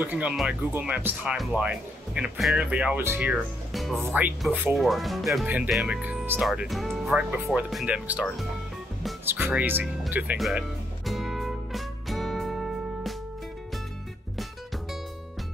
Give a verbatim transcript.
Looking on my Google Maps timeline, and apparently I was here right before the pandemic started. Right before the pandemic started. It's crazy to think that.